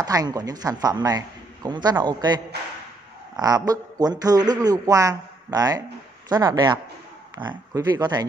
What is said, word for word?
thành của những sản phẩm này cũng rất là ok. À, bức cuốn thư Đức Lưu Quang đấy, rất là đẹp đấy. Quý vị có thể